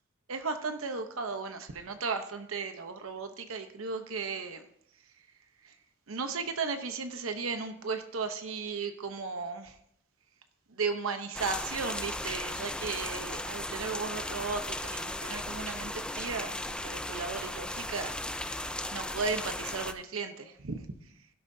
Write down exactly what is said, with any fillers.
Es bastante educado, bueno, se le nota bastante la voz robótica y creo que no sé qué tan eficiente sería en un puesto así como de humanización, ¿viste? Ya que al tener voz robótica y no tener como una mente fría, la voz robótica no puede empatizar con el cliente.